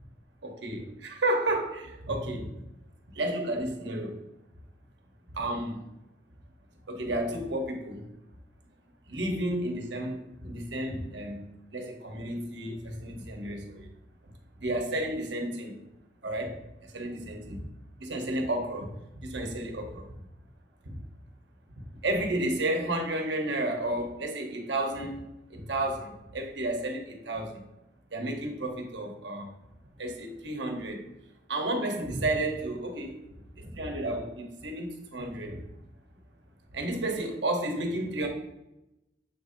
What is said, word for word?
Okay. Okay. Let's look at this scenario. Um. Okay, there are two poor people living in the same, in the same, um, let's say community, facility, and the rest of it. They are selling the same thing. All right, they're selling the same thing. This one is selling okra. This one is selling okra. Every day they sell hundred hundred naira, or let's say a thousand, a thousand. Every day they're selling a thousand. They are making profit of uh, let's say three hundred. And one person decided to, okay, it's three hundred. I will be saving to two hundred. And this person also is making three hundred.